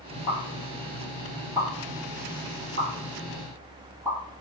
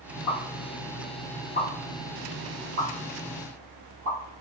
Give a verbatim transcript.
(no speech)